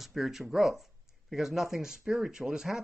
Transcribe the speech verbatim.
spiritual growth, because nothing spiritual is happening.